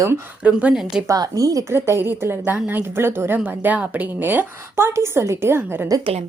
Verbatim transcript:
ரொம்ப நன்றிப்பா, நீ இருக்கிற தைரியத்துல தான் நான் இவ்வளவு தூரம் வந்தேன் அப்படின்னு பாட்டி சொல்லிட்டு அங்கிருந்து கிளம்பி